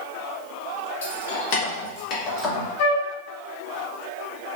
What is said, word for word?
(no speech)